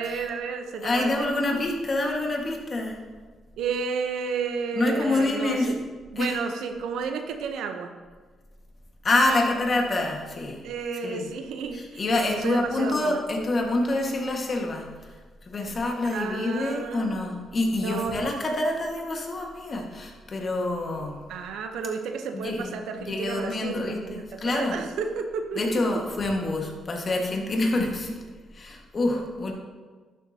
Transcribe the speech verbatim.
A ver, a ver, se Ay, dame alguna pista, dame alguna pista. Eh, no hay comodines. No, bueno, sí, comodines que tiene agua. Ah, la catarata, sí. Eh, sí. sí. Iba, estuve, a punto, estuve a punto de decir la selva. Pensaba, ¿la divide ah, o no? Y, y no. Yo fui a las cataratas de Iguazú, amiga, pero... Ah, pero viste que se puede llegué, pasar de Argentina. Llegué durmiendo, ¿viste? Claro. De hecho, fui en bus, pasé de Argentina a Brasil. Uh, un...